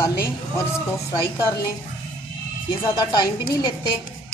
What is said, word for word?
डालें और इसको फ्राई कर लें। ये ज़्यादा टाइम भी नहीं लेते